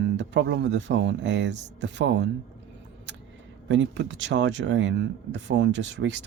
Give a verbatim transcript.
The problem with the phone is the phone, when you put the charger in, the phone just restarts